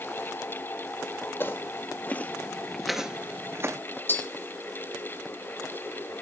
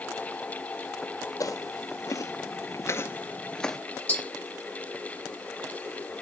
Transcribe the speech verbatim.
(no speech)